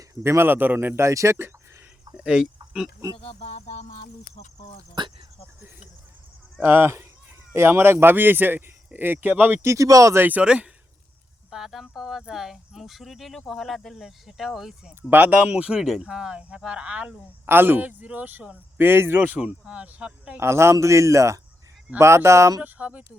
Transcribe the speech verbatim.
বেমালা ধরনের ডাল শাক এই এই আমার এক ভাবি এসে ভাবি কি কি পাওয়া যায় সরে বাদাম পাওয়া যায় মুসুরি ডালও পহলা দিলে সেটা হইছে বাদাম মুসুরি ডাল হ্যাঁ এবার আলু আলু পেঁয়াজ রসুন পেঁয়াজ রসুন হ্যাঁ সবটাই আলহামদুলিল্লাহ বাদাম সবই